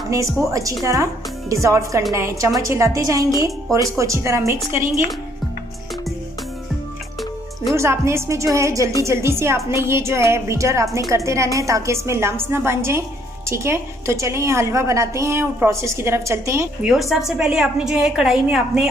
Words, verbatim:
आपने इसको अच्छी तरह डिसॉल्व करना है। चम्मच हिलाते जाएंगे और इसको अच्छी तरह मिक्स करेंगे। व्यूअर्स, आपने इसमें जो है जल्दी जल्दी से आपने ये जो है बीटर आपने करते रहना है ताकि इसमें लम्प्स ना बन जाएं। ठीक है, तो चलें ये हलवा बनाते हैं और प्रोसेस की तरफ चलते हैं। व्यूअर्स, सबसे पहले आपने जो है कढ़ाई में आपने